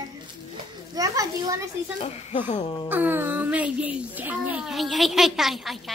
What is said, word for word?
Grandpa, do you want to see something? Oh, maybe.